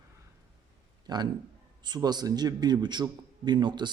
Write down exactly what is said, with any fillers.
Yani su basıncı bir buçuk, bir nokta